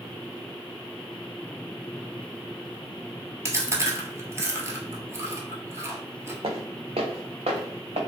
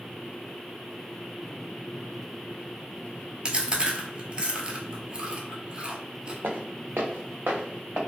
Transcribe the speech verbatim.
(no speech)